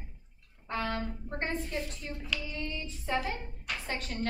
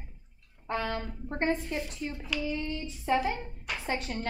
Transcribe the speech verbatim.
Um, we're going to skip to page seven, section